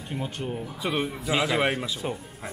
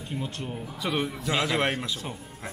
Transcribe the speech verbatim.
気持ちをちょっとじゃあ味わいましょう。そう、はい。